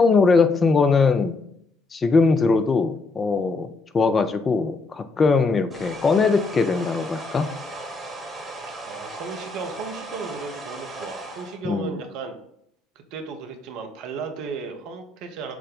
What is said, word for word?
노래 같은 거는 지금 들어도 어, 좋아가지고 가끔 이렇게 꺼내 듣게 된다고 할까? 성시경, 성시경 노래도 너무 좋아. 성시경은 음. 약간 그때도 그랬지만 발라드의 황태자랑